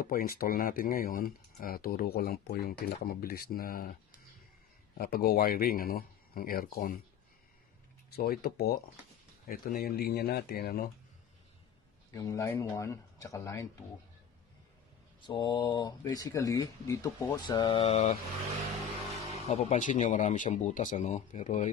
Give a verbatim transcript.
Ito po install natin ngayon. Uh, turo ko lang po yung pinakamabilis na uh, pag-wiring ano, ng aircon. So ito po, ito na yung linya natin ano, yung line one tsaka line two. So basically dito po sa mapapansin nyo marami siyang butas ano, pero